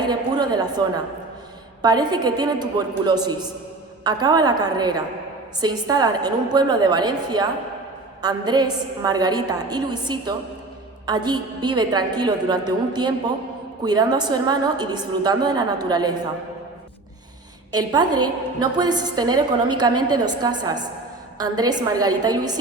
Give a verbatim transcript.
aire puro de la zona. Parece que tiene tuberculosis. Acaba la carrera. Se instalan en un pueblo de Valencia. Andrés, Margarita y Luisito. Allí vive tranquilo durante un tiempo, cuidando a su hermano y disfrutando de la naturaleza. El padre no puede sostener económicamente dos casas. Andrés, Margarita y Luisito